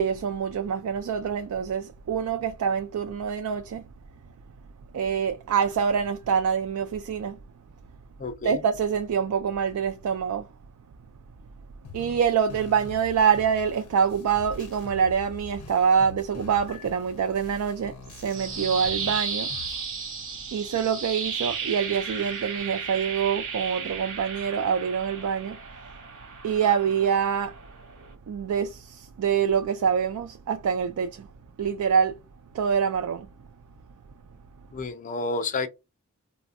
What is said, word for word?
ellos son muchos más que nosotros, entonces uno que estaba en turno de noche, eh, a esa hora no está nadie en mi oficina. Okay. Esta se sentía un poco mal del estómago. Y el, el baño del área de él estaba ocupado, y como el área mía estaba desocupada porque era muy tarde en la noche, se metió al baño, hizo lo que hizo, y al día siguiente mi jefa llegó con otro compañero, abrieron el baño y había de, de lo que sabemos hasta en el techo, literal todo era marrón. Uy, no, o sea,